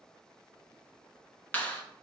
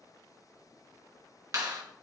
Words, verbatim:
(no speech)